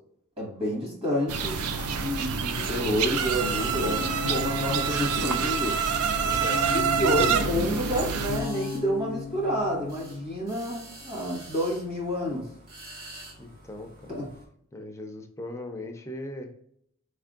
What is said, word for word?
é bem distante de hoje, é muito bom na nova produção de inglês. E hoje o mundo já, né, meio que deu uma misturada, imagina há dois mil anos. Então, cara, Jesus provavelmente